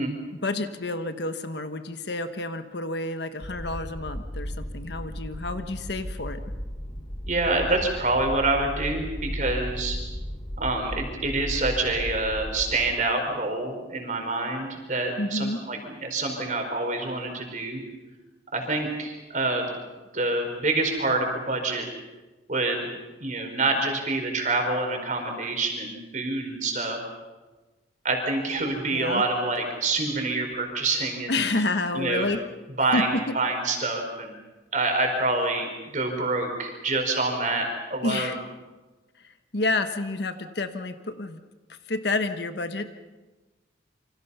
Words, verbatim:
budget to be able to go somewhere? Would you say, okay, I'm going to put away like a hundred dollars a month or something? How would you how would you save for it? Yeah, that's probably what I would do because um, it, it is such a uh, standout goal in my mind that something Hmm. like it's something I've always wanted to do. I think uh, the biggest part of the budget would, you know, not just be the travel and accommodation and food and stuff. I think it would be a Yeah. lot of like souvenir purchasing and you know Really? buying buying stuff, and I, I'd probably go broke just on that alone. Yeah, so you'd have to definitely put, fit that into your budget.